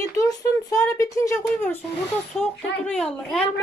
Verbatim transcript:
Dursun sonra bitince koyuversin. Burada soğukta duruyor Allah. Elma